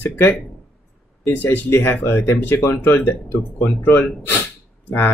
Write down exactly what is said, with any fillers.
circuit, it actually have a temperature control that to control uh,